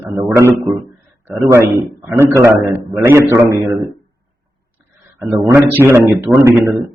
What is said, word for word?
அந்த உடலுக்குள் கருவாகி அணுக்களாக விளையத் தொடங்குகிறது. அந்த உணர்ச்சிகள் அங்கே தோன்றுகின்றது.